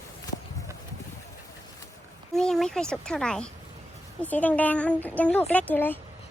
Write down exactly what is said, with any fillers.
นี่ยังไม่ค่อยสุกเท่าไหร่นี่สีแดงๆมันยังลูกเล็กอยู่เลย